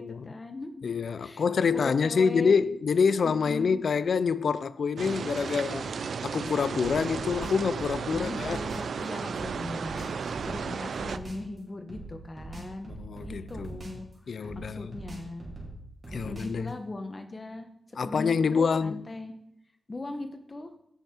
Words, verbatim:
gitu kan. Iya, kok ceritanya sih jadi jadi selama ini kayaknya Newport aku ini gara-gara aku pura-pura gitu, aku nggak pura-pura kan. Saling menghibur gitu kan. Oh gitu. Ya udah. Maksudnya. Ya udah deh. Buang aja. Apanya yang dibuang? Buang itu tuh